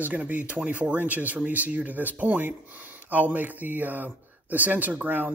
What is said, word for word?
is going to be twenty-four inches from E C U to this point. I'll make the, uh, the sensor ground